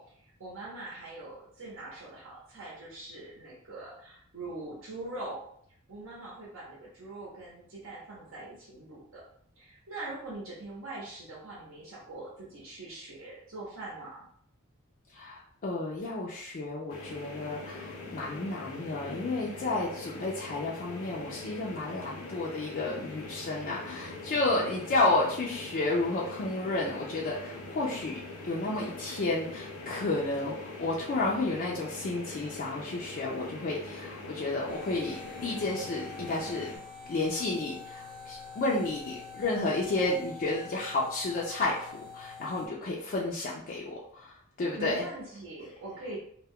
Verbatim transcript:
我妈妈还有最拿手的好菜就是那个卤猪肉，我妈妈会把那个猪肉跟鸡蛋放在一起卤的。那如果你整天外食的话，你没想过自己去学做饭吗？呃，要学我觉得蛮难的，因为在准备材料方面，我是一个蛮懒惰的一个女生啊。就你叫我去学如何烹饪，我觉得或许有那么一天，可能我突然会有那种心情想要去学，我就会，我觉得我会第一件事应该是联系你，问你任何一些你觉得比较好吃的菜谱，然后你就可以分享给我。对不对？没问题，我可以